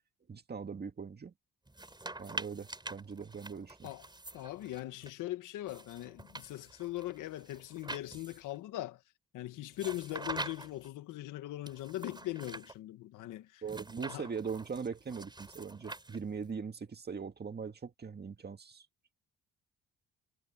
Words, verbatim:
Cidden o da büyük oyuncu. Yani öyle. Bence de. Ben de öyle düşünüyorum. Abi yani şimdi şöyle bir şey var. Yani istatistiksel olarak evet hepsinin gerisinde kaldı da yani hiçbirimiz LeBron James'in otuz dokuz yaşına kadar oynayacağını da beklemiyorduk şimdi burada. Hani doğru. Bu seviyede oynayacağını beklemiyorduk kimse bence. yirmi yedi yirmi sekiz sayı ortalamaydı. Çok yani imkansız.